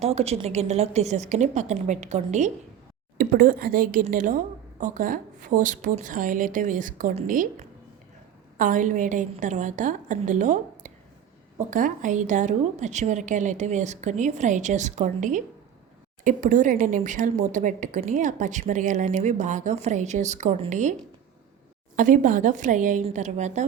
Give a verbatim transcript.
ఒక చిన్న గిన్నెలోకి తీసేసుకుని పక్కన పెట్టుకోండి. ఇప్పుడు అదే గిన్నెలో ఒక ఫోర్ స్పూన్స్ ఆయిల్ అయితే వేసుకోండి. ఆయిల్ వేడైన తర్వాత అందులో ఒక ఐదారు పచ్చిమిరకాయలు అయితే వేసుకొని ఫ్రై చేసుకోండి. ఇప్పుడు రెండు నిమిషాలు మూత పెట్టుకుని ఆ పచ్చిమిరకాయలు అనేవి బాగా ఫ్రై చేసుకోండి. అవి బాగా ఫ్రై అయిన తర్వాత